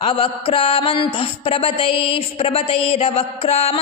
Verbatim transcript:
अवक्रामन्तः प्रबतैः प्रबतैरवक्राम